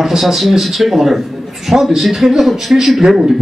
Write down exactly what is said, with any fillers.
Արտասացրինեցի չեք, მაგრამ շատ է, սիթխելը չտեշի դրևոդի։